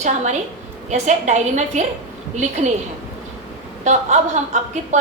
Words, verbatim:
अच्छा हमारी ऐसे डायरी में फिर लिखनी है। तो अब हम आपकी